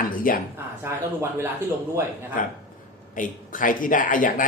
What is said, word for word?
หรือยังอ่าใช่ต้องดูวันเวลาที่ลงด้วยนะครับไอ้ใครที่ได้อยากได้